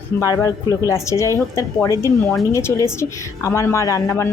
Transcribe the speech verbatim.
বারবার খুলে খুলে আসছে। যাই হোক, তার পরের দিন মর্নিংয়ে চলে এসেছি। আমার মা রান্নাবান্না